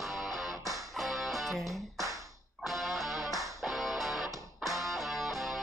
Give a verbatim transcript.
Okay.